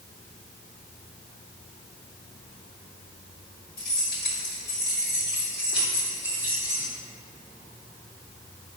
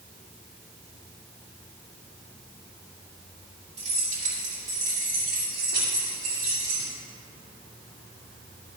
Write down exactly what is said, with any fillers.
(no speech)